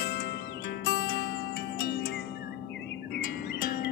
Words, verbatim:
(no speech)